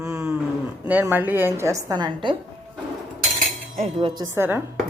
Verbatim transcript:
నేను మళ్ళీ ఏం చేస్తానంటే ఇది వచ్చేసారా